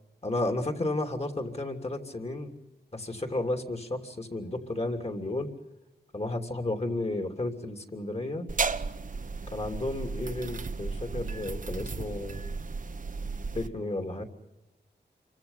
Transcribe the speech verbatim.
انا انا فاكر ان انا حضرت قبل كده من ثلاث سنين، بس مش فاكر والله اسم الشخص، اسم الدكتور يعني. كان بيقول كان واحد صاحبي واخدني مكتبة الاسكندرية، كان عندهم ايفنت مش فاكر كان اسمه تكني ولا حاجة.